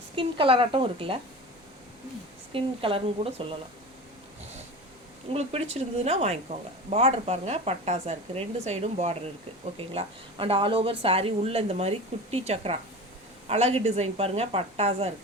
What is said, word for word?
Skin கலராட்டம் இருக்குல்ல, skin கலர்னு கூட சொல்லலாம். உங்களுக்கு பிடிச்சிருந்ததுன்னா வாங்கிக்கோங்க. பார்டர் பாருங்கள், பட்டாசாக இருக்குது, ரெண்டு சைடும் பார்டர் இருக்குது. ஓகேங்களா. அண்ட் ஆல் ஓவர் சாரீ உள்ள இந்த மாதிரி குட்டி சக்கரா அழகு டிசைன் பாருங்கள், பட்டாசாக இருக்குது.